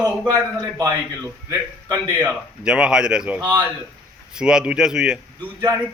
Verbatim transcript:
ਹੋਊਗਾ ਇਹਦੇ ਥੱਲੇ ਬਾਈ ਕਿਲੋ ਕੰਡੇ ਵਾਲਾ ਜਮਾ ਹਾਜ਼ਰ ਹੈ। ਸਵਾਲ ਹਾਜ਼ਰ। ਸੂਆ ਦੂਜਾ ਸੂਈ ਹੈ? ਦੂਜਾ ਨਹੀਂ